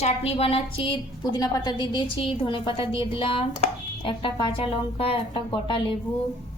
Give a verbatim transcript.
চাটনি বানাচ্ছি, পুদিনা পাতা দিয়ে দিয়েছি, ধনে পাতা দিয়ে দিলাম, একটা কাঁচা লঙ্কা, একটা গোটা লেবু,